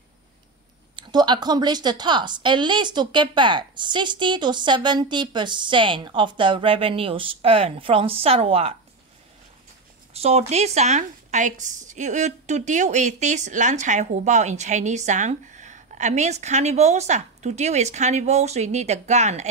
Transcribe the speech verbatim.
to accomplish the task, at least to get back sixty to seventy percent of the revenues earned from Sarawak. So this one, I you, to deal with this 蓝彩虎豹 in Chinese, I mean carnivores. To deal with carnivores, we need a gun.